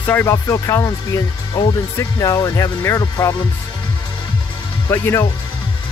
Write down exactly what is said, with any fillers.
Sorry about Phil Collins being old and sick now and having marital problems. But you know,